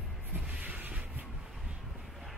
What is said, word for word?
(no speech)